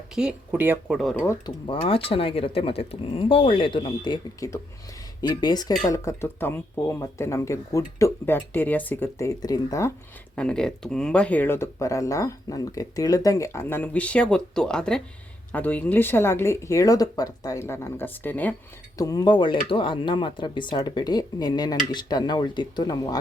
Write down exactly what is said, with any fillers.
ಅಕ್ಕಿ ಕುಡಿಯೋಕ್ಕೆ ಕೊಡೋರು ತುಂಬ ಚೆನ್ನಾಗಿರುತ್ತೆ ಮತ್ತು ತುಂಬ ಒಳ್ಳೆಯದು ನಮ್ಮ ದೇಹಕ್ಕಿದು. ಈ ಬೇಸಿಗೆ ಕಾಲಕ್ಕಂತೂ ತಂಪು ಮತ್ತು ನಮಗೆ ಗುಡ್ ಬ್ಯಾಕ್ಟೀರಿಯಾ ಸಿಗುತ್ತೆ ಇದರಿಂದ. ನನಗೆ ತುಂಬ ಹೇಳೋದಕ್ಕೆ ಬರಲ್ಲ, ನನಗೆ ತಿಳಿದಂಗೆ ನನಗೆ ವಿಷಯ ಗೊತ್ತು, ಆದರೆ ಅದು ಇಂಗ್ಲೀಷಲ್ಲಾಗಲಿ ಹೇಳೋದಕ್ಕೆ ಬರ್ತಾ ಇಲ್ಲ ನನಗಷ್ಟೇ. ತುಂಬ ಒಳ್ಳೆಯದು. ಅನ್ನ ಮಾತ್ರ ಬಿಸಾಡಬೇಡಿ. ನಿನ್ನೆ ನನಗಿಷ್ಟು ಅನ್ನ ಉಳಿದಿತ್ತು, ನಮ್ಮ